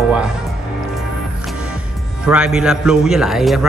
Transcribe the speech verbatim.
Ribilla Blue với lại